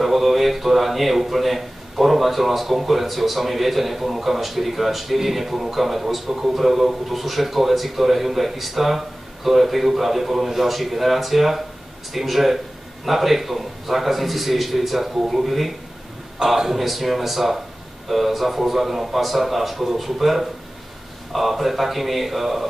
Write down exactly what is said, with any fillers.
prevodovej, ktorá nie je úplne porovnateľná s konkurenciou. Sami viete, neponúkame štyri krát štyri, neponúkame dvojspojkovú prevodovku. To sú všetko veci, ktoré Hyundai chystá, ktoré prídu pravdepodobne v ďalších generáciách. S tým, že napriek tomu zákazníci si štyridsať obľúbili a umiestňujeme sa e, za Volkswagenom Passat a Škodou Superb. A pred takými e,